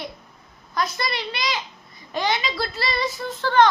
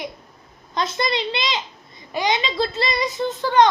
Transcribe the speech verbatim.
హర్ష నిన్నే ఏ గుడ్లు చూస్తున్నావు?